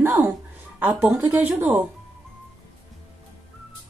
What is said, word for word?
Não, a ponta que ajudou.